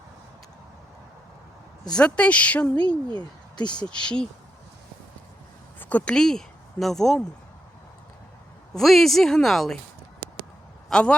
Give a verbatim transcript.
За те, що нині тисячі в котлі новому ви зігнали, а